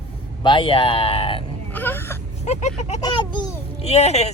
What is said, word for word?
Bayan. Daddy. Yes.